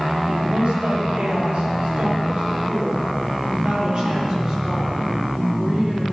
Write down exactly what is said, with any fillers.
Non-stop chaos, scuffles, fear, not a chance of smile, or even